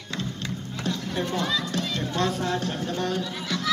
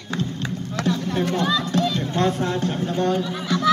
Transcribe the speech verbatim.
Et moi, et moi ça, j'aime la balle.